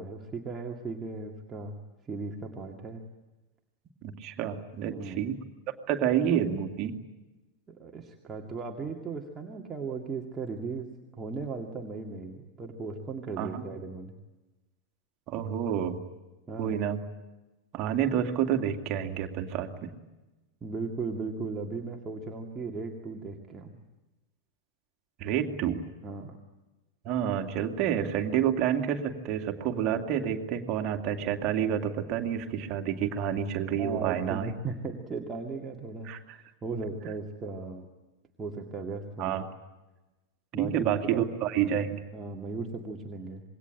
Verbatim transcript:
उसी का है, उसी के इसका सीरीज का पार्ट है। अच्छा, लेट्स सी। हम्म। कब तक आएगी ये मूवी? इसका तो अभी तो इसका ना क्या हुआ कि इसका रिलीज होने वाला था मई में ही, पर पोस्टपोन कर हाँ दिया हाँ। शायद इन्होंने। ओहो। कोई हाँ। ना। आने दो उसको, तो देख के आएंगे अपन साथ में। बिल्कुल बिल्कुल, अभी मैं सोच रहा हूँ कि रेड टू देख के आऊँ। Red to. हाँ। हाँ चलते हैं, संडे को प्लान कर सकते हैं, सबको बुलाते हैं, देखते हैं कौन आता है। चैताली का तो पता नहीं उसकी शादी की कहानी चल रही है, वो हाँ आए ना आए। चेत- चेताली का थोड़ा हो सकता है उसका, हो सकता है व्यस्त हो। हाँ ठीक है, बाकी बाकी लोग तो आ ही जाएंगे। हाँ, मयूर से पूछ लेंगे।